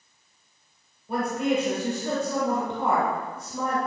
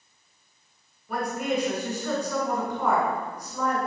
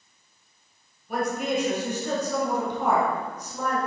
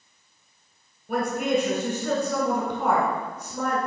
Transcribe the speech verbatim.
Once Beatrice, who stood somewhat apart, smiled